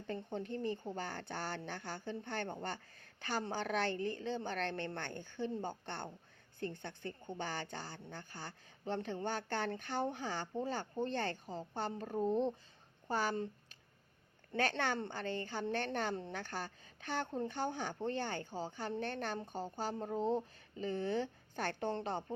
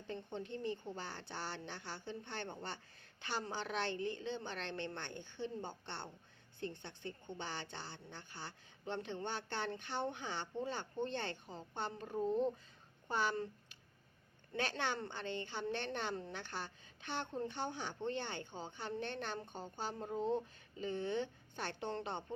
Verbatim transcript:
เป็นคนที่มีครูบาอาจารย์นะคะขึ้นไพ่บอกว่าทำอะไรริเริ่มอะไรใหม่ๆขึ้นบอกเก่าสิ่งศักดิ์สิทธิ์ครูบาอาจารย์นะคะรวมถึงว่าการเข้าหาผู้หลักผู้ใหญ่ขอความรู้ความแนะนำอะไรคำแนะนำนะคะถ้าคุณเข้าหาผู้ใหญ่ขอคำแนะนำขอความรู้หรือสายตรงต่อผู้